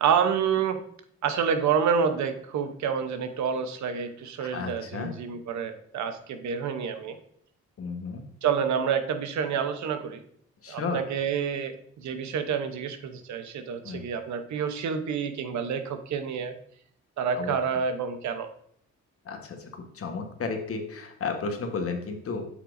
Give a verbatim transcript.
আম আসলে গরমের মধ্যে খুব কেমন জানি একটু অলস লাগে। একটু শরীরটা আচ্ছা। ঝিমঝিম করে। আজকে বের হইনি আমি। হুম, হুম। চলেন আমরা একটা বিষয় নিয়ে আলোচনা করি। শিওর। আপনাকে যে বিষয়টা আমি জিজ্ঞেস করতে চাই সেটা হচ্ছে হুম। গিয়ে আপনার প্রিয় শিল্পী কিংবা লেখককে নিয়ে তারা কারা অবশ্যই। এবং কেন? আচ্ছা, আচ্ছা। খুব চমৎকার একটি আ প্রশ্ন করলেন কিন্তু